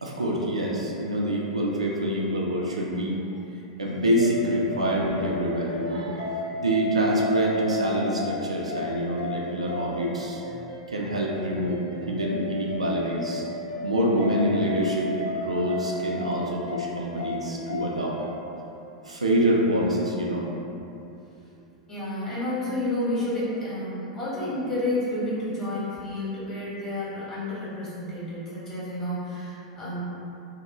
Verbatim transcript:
Of course, yes. You know, the equal pay for equal work should be a basic requirement everywhere. You know, the transparent salary structures and you know the regular audits can help remove hidden inequalities. More women in leadership roles can also push companies to adopt fairer policies. You know, Yeah, and also, you know, we should um, also encourage women to join field where they are underrepresented, such as, you know, um,